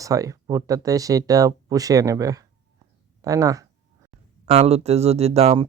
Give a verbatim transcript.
ছয় ভুট্টাতে সেটা পুষিয়ে নেবে, তাই না? আলুতে যদি দাম